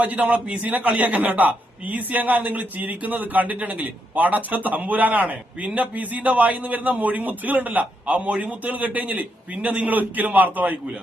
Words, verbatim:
വെച്ചിട്ട് നമ്മളെ പി സിനെ കളിയാക്കല്ല കേട്ടാ. പി സി എങ്ങാനും നിങ്ങൾ ചിരിക്കുന്നത് കണ്ടിട്ടുണ്ടെങ്കിൽ പടച്ച തമ്പുരാനാണ്. പിന്നെ പി സിന്റെ വായിന്ന് വരുന്ന മൊഴിമുത്തുകൾ ഉണ്ടല്ല, ആ മൊഴിമുത്തുകൾ കേട്ടുകഴിഞ്ഞാല് പിന്നെ നിങ്ങൾ ഒരിക്കലും വാർത്ത വായിക്കൂല.